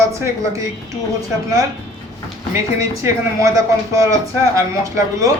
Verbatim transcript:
আছে এগুলোকে একটু হচ্ছে আপনার মেখে নিচ্ছি। এখানে ময়দা কর্নফ্লাওয়ার আছে আর মশলাগুলো